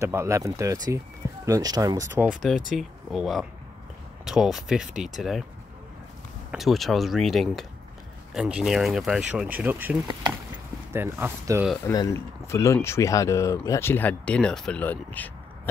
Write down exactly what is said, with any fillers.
about eleven thirty. Lunchtime was twelve thirty, or well, twelve fifty today. To which I was reading Engineering, a very short introduction. Then after, and then for lunch we had a, we actually had dinner for lunch.